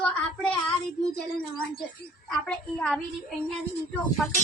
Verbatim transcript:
તો આપણે આ રીતની ચેલેન્જ રમવાની છે. આપણે આવી અહીંયાથી ઈંટો પકડી